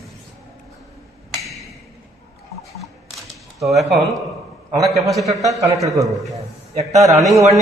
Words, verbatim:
তো এখন আমরা ক্যাপাসিটরটা কানেক্টেড করব। একটা রানিং ওয়ার্নিং